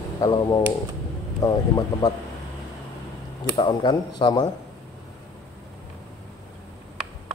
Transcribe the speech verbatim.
Kalau mau uh, hemat tempat kita on kan sama.